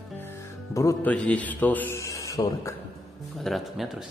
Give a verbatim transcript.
Брут, то есть здесь сто сорок квадратных метров.